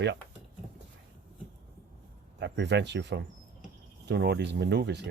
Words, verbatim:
Yeah, that prevents you from doing all these maneuvers here.